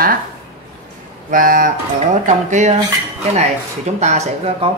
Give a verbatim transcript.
Và ở trong cái cái này thì chúng ta sẽ có